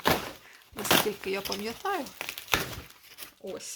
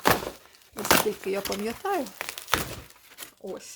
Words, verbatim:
Наскільки я пам'ятаю. Ось.